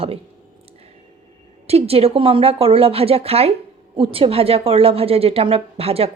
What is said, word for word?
হবে। ঠিক যেরকম আমরা করলা ভাজা খাই, উচ্ছে ভাজা, করলা ভাজা যেটা আমরা ভাজা